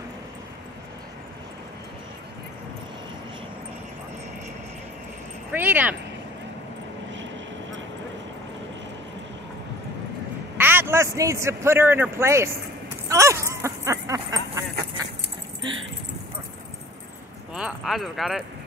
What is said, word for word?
Freedom. Atlas needs to put her in her place. Oh. Well, I just got it.